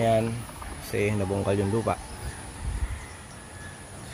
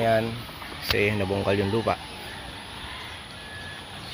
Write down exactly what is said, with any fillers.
Ayan, kasi nabungkal yung lupa.